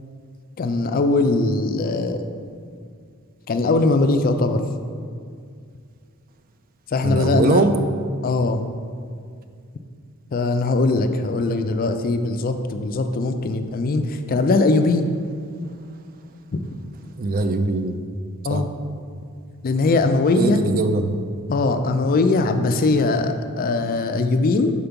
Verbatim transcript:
كان أول كان الأول مماليك يعتبر، فاحنا من بدأنا. أولهم. اه فأنا هقول لك هقول لك دلوقتي بالظبط بالظبط ممكن يبقى مين كان قبلها. الأيوبيين. الأيوبيين صح. اه لأن هي مين أموية. تاني دولة؟ اه أموية عباسية، آه أيوبيين.